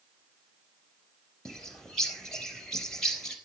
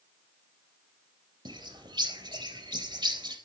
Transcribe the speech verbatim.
(no speech)